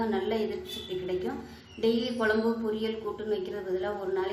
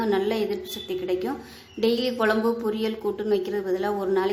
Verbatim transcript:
நல்ல எதிர்ப்பு சக்தி கிடைக்கும். டெய்லி குழம்பு பொரியல் கூட்டுன்னு வைக்கிறது பதிலாக ஒரு நாளைக்கு